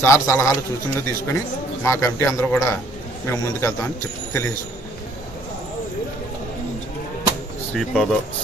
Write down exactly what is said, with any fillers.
Sir సలహాలు సూచనలు తీసుకుని మా కమిటీ అందరూ కూడా మేము ముందుకెళ్తామని తెలియజేస్తాం. శ్రీపాద